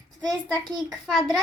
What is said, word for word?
To jest taki kwadrat